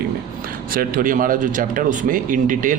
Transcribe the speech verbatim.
में। Set theory हमारा जो चैप्टर उसमें इन डिटेल